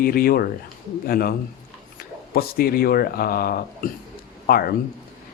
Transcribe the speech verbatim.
Posterior, ano, posterior uh, arm